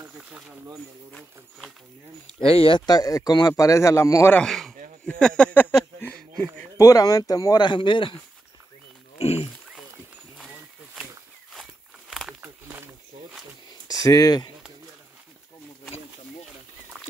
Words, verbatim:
Ey, esta es como se parece a la mora. Puramente mora, mira. Sí.